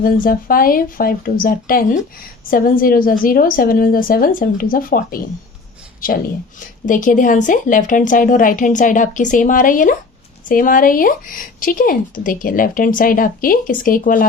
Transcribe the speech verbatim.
ones are five, five twos are ten, seven zeros are zero, seven ones are seven, seven twos are fourteen. चलिए देखिए ध्यान से, left hand side और right hand side आपकी same आ रही है ना, सेम आ रही है, ठीक है। तो देखिए लेफ्ट हैंड साइड आपकी किसके इक्वल